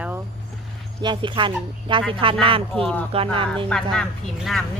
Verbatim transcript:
แล้วยาสิคันยาสิคันน้ำทีมก็น้ำนึงปั่นน้ำทีมน้ำนึง